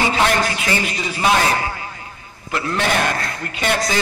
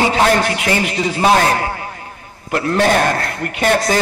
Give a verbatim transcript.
times he changed his mind. But man, we can't say